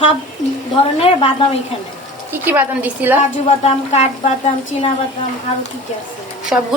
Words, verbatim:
সব ধরনের বাদাম এখানে। কি কি বাদাম দিছিল? কাজু বাদাম, কাঠ বাদাম, চীনা বাদাম, আর কি কি আছে সব